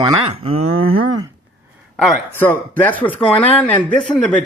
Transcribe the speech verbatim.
Going on. Mm-hmm. All right, so that's what's going on, and this individual